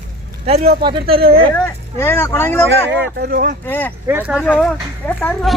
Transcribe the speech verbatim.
ತರಿಯೋ packet ತರಿಯೋ ಏ ಏ ನಾ ಕೊಡಂಗಿಲ್ಲ ಹೋಗ ಏ ತರಿಯೋ ಏ ಏ ತರಿಯೋ ಏ ತರಿಯೋ